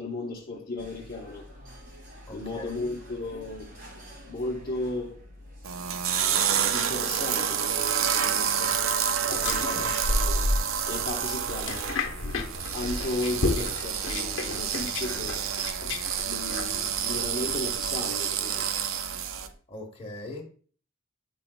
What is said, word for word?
nel mondo sportivo americano, okay. in modo molto, molto interessante. E infatti si chiama Untold, che è un tizio che veramente necessario. Ok.